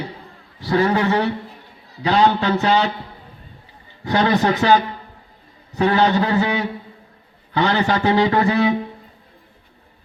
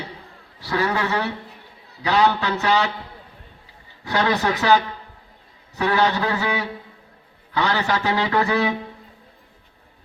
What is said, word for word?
सुरेंद्र जी, ग्राम पंचायत सभी शिक्षक श्री राजवीर जी, हमारे साथी नीटू जी,